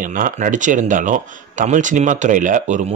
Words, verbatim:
நடிச்சிருந்தாலும் Tamil cinema துறையில் ஒரு